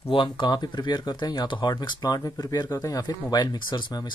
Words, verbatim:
वो हम कहाँ पे प्रिपेयर करते हैं, या तो हॉट मिक्स प्लांट में प्रिपेयर करते हैं या फिर मोबाइल मिक्सर्स में हम